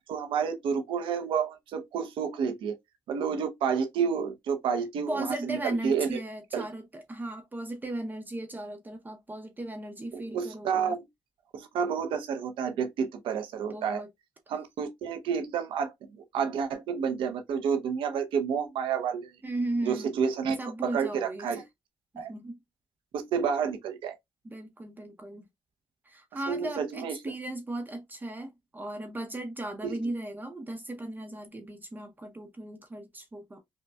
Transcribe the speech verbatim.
जो हमारे दुर्गुण है वह उन सबको सोख लेती है। मतलब वो जो पॉजिटिव जो पॉजिटिव वहां से पॉजिटिव निकलती है एनर्जी है एनर्जी चारों तरफ, हाँ पॉजिटिव एनर्जी है चारों तरफ, आप पॉजिटिव एनर्जी फील उसका करोगे। उसका बहुत असर होता है, व्यक्तित्व पर असर होता है। बहुत। हम सोचते हैं कि एकदम आध्य- आध्यात्मिक बन जाए, मतलब जो दुनिया भर के मोह माया वाले हम्म हम्म जो सिचुएशन हम्म, है जो सब भूल पकड़ के जाओगे। रखा है हम्म, उससे बाहर निकल जाए। बिल्कुल बिल्कुल। हाँ असल में मतलब सच में इस एक्सपीरियंस बहुत अच्छा है, और बजट ज़्यादा भी इस नहीं रहेगा, वो दस से पंद्रह हजार के बीच में आपका टोटल खर्च होगा।